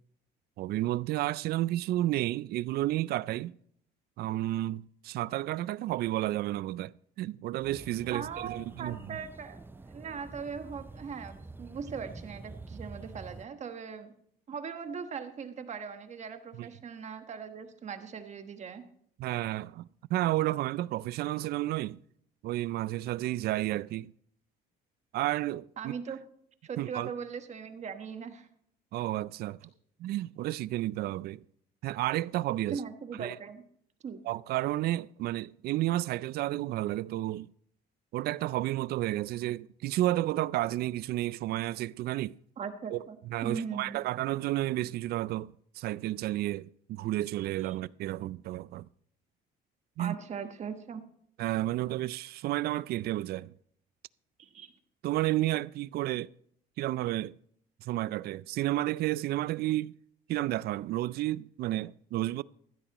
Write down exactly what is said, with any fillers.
হবির মধ্যে আর সেরকম কিছু নেই, এগুলো নিয়েই কাটাই। আম, সাঁতার কাটাটাকে হবি বলা যাবে না বোধহয়, ওটা বেশ ফিজিক্যাল আহ এক্সারসাইজের মধ্যে। সাঁতার না, তবে হব- হ্যাঁ, বুঝতে পারছি না এটা কিসের মধ্যে ফেলা যায়, তবে হবির মধ্যেও ফেল ফেলতে পারে অনেকে যারা প্রফেশনাল না, তারা জাস্ট মাঝে সাঝে যদি যায়। হ্যাঁ, হ্যাঁ ওরকম, আমি তো প্রফেশনাল সেরকম নই, ওই মাঝে সাঝেই যাই আর কি। আর আমি তো সত্যি বল। কথা বললে সুইমিং জানিই না। ও আচ্ছা, ওটা শিখে নিতে হবে। হ্যাঁ, আরেকটা হবি আছে, হ্যাঁ, খুবই মানে দরকার। কি? অকারণে, মানে এমনি আমার সাইকেল চালাতে খুব ভালো লাগে তো, ওটা একটা হবির মতো হয়ে গেছে যে কিছু হয়তো কোথাও কাজ নেই, কিছু নেই, সময় আছে একটুখানি। আচ্ছা তো আচ্ছা। হ্যাঁ, ওই হুম হুম সময়টা হুম। কাটানোর জন্য আমি বেশ কিছুটা হয়তো সাইকেল চালিয়ে ঘুরে চলে এলাম আর কি, এরকম একটা ব্যাপার। আচ্ছা আচ্ছা আচ্ছা। হ্যাঁ মানে ওটা বেশ, সময়টা আমার কেটেও যায়। তোমার এমনি আর কি করে, কিরম ভাবে সময় কাটে? সিনেমা দেখে, সিনেমাটা কি কিরম দেখা হয় রোজই, মানে রোজ